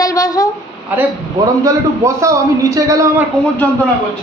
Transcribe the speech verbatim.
জল বসাও। আরে গরম জল একটু বসাও, আমি নিচে গেলাম, আমার কোমর যন্ত্রণা করছে।